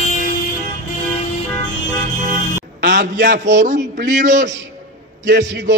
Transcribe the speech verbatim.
Αδιαφορούν πλήρως και συγκολούν